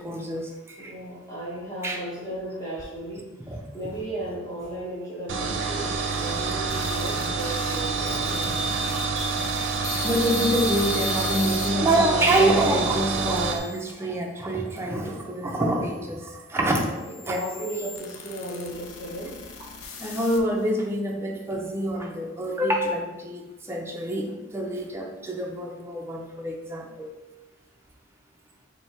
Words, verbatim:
courses. Yeah, I have considered this casually. Maybe an online introduction to communication skills would help. That would be the great. They have been making a subject pages for history, actually trying to fill the pages. What field of history are you interested in? I have always been a bit fuzzy on the early twentieth century, the lead up to the World War One, for example.